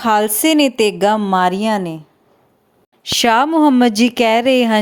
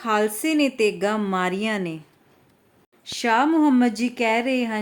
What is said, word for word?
ਖਾਲਸੇ ਨੇ ਤੇਗਾਂ ਮਾਰੀਆਂ ਨੇ। ਸ਼ਾਹ ਮੁਹੰਮਦ ਜੀ ਕਹਿ ਰਹੇ ਹਨ